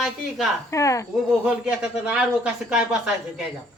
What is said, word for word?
माहिती का उभं खोल घ्यायचं आणि आडवं कसं काय बसायचं त्याच्यात.